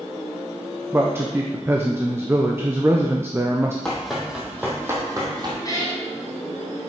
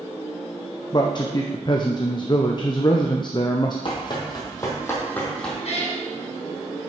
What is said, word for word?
But to keep the peasant in his village, his residence there must